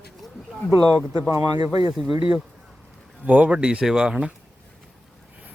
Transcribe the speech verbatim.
Blog ਤੇ ਪਾਵਾਂਗੇ ਭਾਈ ਅਸੀਂ ਵੀਡੀਓ। ਬਹੁਤ ਵੱਡੀ ਸੇਵਾ ਹੈ ਨਾ।